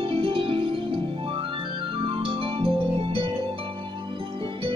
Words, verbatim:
(no speech)